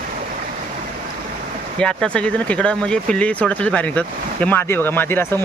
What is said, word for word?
हे आता सगळेजण खेकडं म्हणजे पिल्ली सोडत बाहेर निघतात. हे मादी बघा, मादीला असं